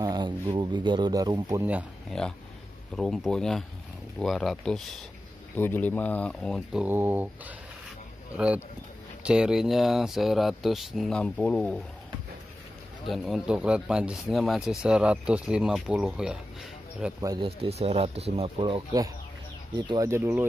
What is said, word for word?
Groovy Garuda rumpunnya ya, rumputnya dua ratus tujuh puluh lima, untuk red cherry-nya seratus enam puluh, dan untuk red majesty-nya masih seratus lima puluh ya, red majesty seratus lima puluh. Oke, itu aja dulu.